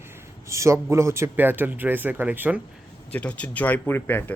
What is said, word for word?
সবগুলো হচ্ছে প্যাটার্ন ড্রেসের কালেকশন, যেটা হচ্ছে জয়পুরি প্যাটার্ন।